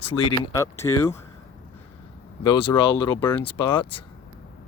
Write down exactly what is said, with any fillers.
leading up to. Those are all little burn spots.